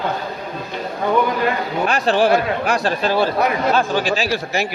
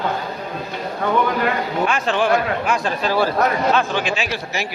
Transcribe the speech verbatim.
ಹಾಂ ಸರ್ ಹೋಗ್ರಿ ಹಾಂ ಸರ್ ಸರ್ ಹೋಗ್ರಿ ಹಾಂ sir okay thank you sir thank you